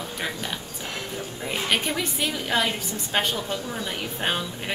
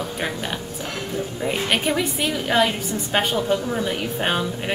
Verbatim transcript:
during that. So great. And can we see uh, some special Pokemon that you found? I know